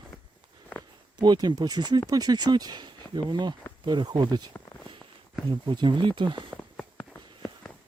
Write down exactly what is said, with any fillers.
Потім по чуть-чуть, по чуть-чуть і воно переходить вже потім в літо